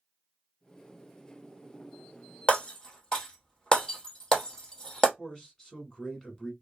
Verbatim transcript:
Of course, so great a breed